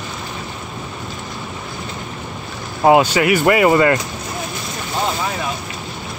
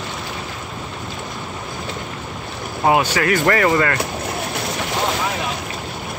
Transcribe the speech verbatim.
Oh shit, he's way over there. Oh, I know.